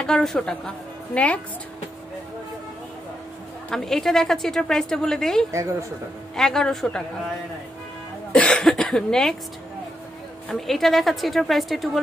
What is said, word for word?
এগারোশো টাকা। নেক্সট আমি এটা দেখাচ্ছি, এটার প্রাইসটা বলে দেই, এগারোশো টাকা। এগারোশো টাকা। নেক্সট আমি এটা দেখাচ্ছি, এটার প্রাইসটা একটু